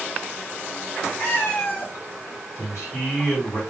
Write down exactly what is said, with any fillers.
And he and Rick